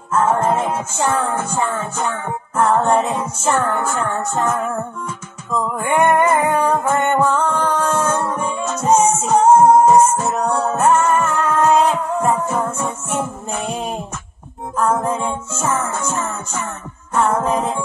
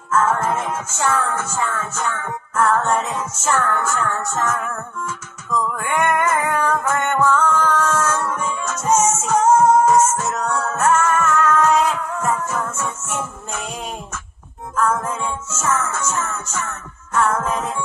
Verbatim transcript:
I let it shine, shine, shine. I let it shine, shine, shine. For everyone to see this little light that dwells within me. I let it shine, shine, shine. I let it